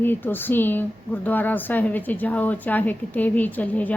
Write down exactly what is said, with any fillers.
ਤੁਸੀਂ ਗੁਰਦੁਆਰਾ ਸਾਹਿਬ ਵਿੱਚ ਜਾਓ, ਚਾਹੇ ਕਿਤੇ ਵੀ ਚਲੇ ਜਾਓ।